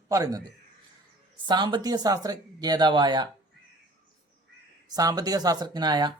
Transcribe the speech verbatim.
പറയുന്നത്. സാമ്പത്തിക ശാസ്ത്ര ജേതാവായ സാമ്പത്തിക ശാസ്ത്രജ്ഞനായ